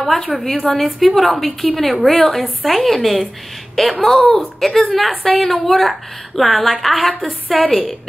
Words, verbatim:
I watch reviews on this. People don't be keeping it real and saying this. It moves. It does not stay in the water line. Like, I have to set it.